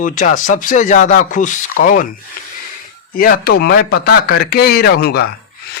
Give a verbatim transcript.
सोचा सबसे ज्यादा खुश कौन, यह तो मैं पता करके ही रहूँगा।